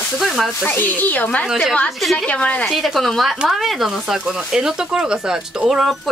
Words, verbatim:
すごい迷ったし、いいよ、迷っても合ってなきゃ迷わない。聞いて、このマーメイドのさ、この絵のところがさ、ちょっとオーロラっぽい